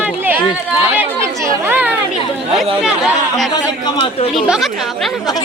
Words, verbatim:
Di ba ka